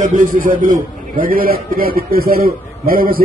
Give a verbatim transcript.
సభ్యులు రగిల తిప్పేశారు. మరొక